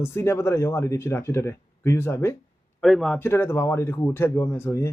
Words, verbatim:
စီးနေပတ်တဲ့ရောဂါလေးတွေဖြစ်တာဖြစ်တတ်တယ်ဘီယူစာပဲအဲ့ဒီမှာဖြစ်တဲ့သဘာဝလေးတစ်ခုကိုထည့်ပြောမယ်ဆိုရင်